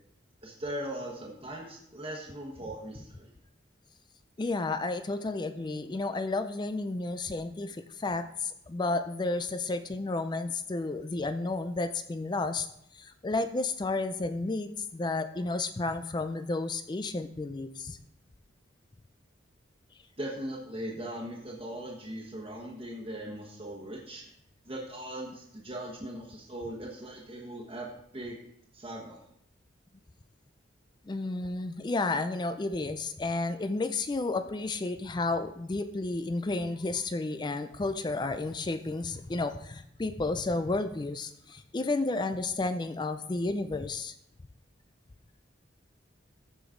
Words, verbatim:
Is there uh, sometimes less room for mystery? Yeah, I totally agree. You know, I love learning new scientific facts, but there's a certain romance to the unknown that's been lost, like the stories and myths that, you know, sprang from those ancient beliefs. Definitely, the methodology surrounding them was so rich. The gods, the judgment of the soul, it's like a whole epic saga. Mm, yeah, you know, it is. And it makes you appreciate how deeply ingrained history and culture are in shaping, you know, people's uh, worldviews, even their understanding of the universe.